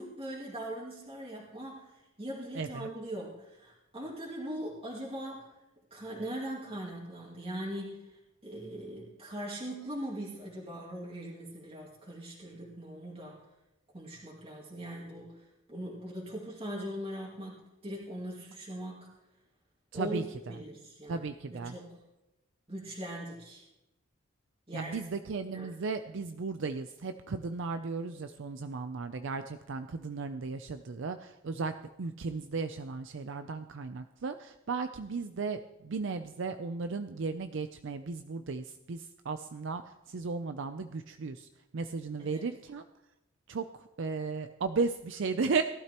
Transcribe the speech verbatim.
böyle davranışlar yapma ya bile evet. tahammülü yok. Ama tabii bu acaba ka- nereden kaynaklandı? Yani e, karşılıklı mı biz acaba rollerimizi biraz karıştırdık mı, onu da konuşmak lazım. Yani bu bunu burada topu sadece onlara atmak, direkt onları suçlamak tabii ki de. Yani tabii ki de. Çok güçlendik. Yani ya biz de kendimize biz buradayız. Hep kadınlar diyoruz ya son zamanlarda, gerçekten kadınların da yaşadığı, özellikle ülkemizde yaşanan şeylerden kaynaklı. Belki biz de bir nebze onların yerine geçmeye, biz buradayız. Biz aslında siz olmadan da güçlüyüz mesajını verirken çok e, abes bir şeyde